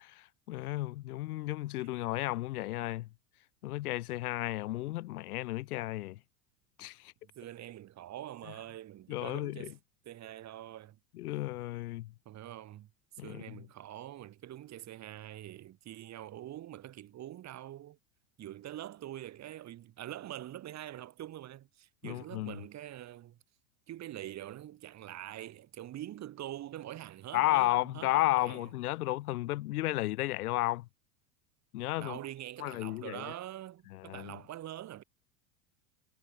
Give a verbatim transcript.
Wow, giống giống hồi xưa tui hỏi ông cũng vậy thôi, tui có chai C hai, ổng uống hết mẹ nửa chai rồi. Hồi xưa anh em mình khổ ông ơi, mình chỉ có Có đúng chai thiệt. xê hai thôi. Dữ ơi. Không hiểu không? Xưa anh em mình khổ, mình chỉ có đúng chai xê hai thì chia nhau uống mà có kịp uống đâu. Vừa tới lớp tôi là cái à, lớp mình lớp mười hai mình học chung rồi mà. Vừa tới Đúng lớp rồi. mình cái ờ, chú bé lì rồi nó chặn lại cho miếng cơ cu cái mỗi thằng hết hết Có không? hết Có không? Ủa, tôi nhớ tôi đâu có thân tới với bé lì tới vậy đâu không? Nhớ tôi đâu đi ngang cái bé tài lì lộc như rồi vậy á. đó, cái tài À, lộc quá lớn rồi.